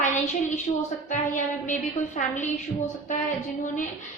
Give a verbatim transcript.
financial issue हो सकता है या मे बी कोई फैमिली इशू हो सकता है, जिन्होंने